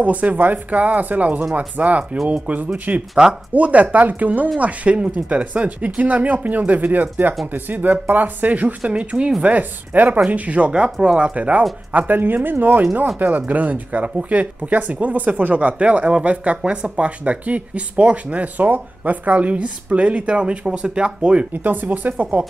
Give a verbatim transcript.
você vai ficar, sei lá, usando o WhatsApp ou coisa do tipo, tá? O detalhe que eu não achei muito interessante e que na minha opinião deveria ter acontecido é para ser justamente o inverso. Era pra gente jogar pra lateral a telinha menor e não a tela grande, cara. Por quê? Porque assim, quando você for jogar a tela, ela vai ficar com essa parte daqui exposta, né? Só vai ficar ali o display literalmente para você ter apoio. Então se você for colocar